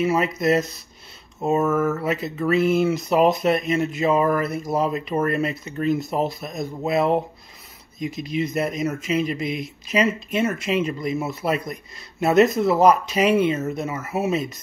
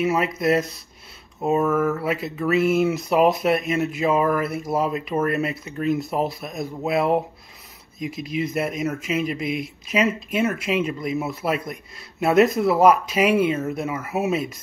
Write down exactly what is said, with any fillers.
like this, or like a green salsa in a jar. I think La Victoria makes the green salsa as well. You could use that interchangeably, interchangeably most likely. Now this is a lot tangier than our homemade